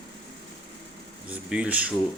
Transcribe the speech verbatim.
збільшу